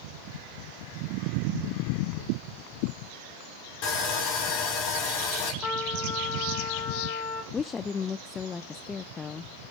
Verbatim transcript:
Wish I didn't look so like a scarecrow.